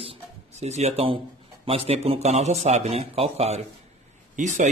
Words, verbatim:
vocês já estão mais tempo no canal, já sabem, né? Calcário. Isso aí